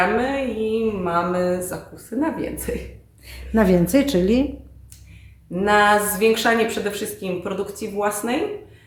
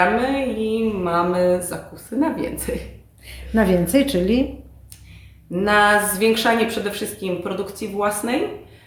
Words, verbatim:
I mamy zakusy na więcej. Na więcej, czyli? Na zwiększanie przede wszystkim produkcji własnej,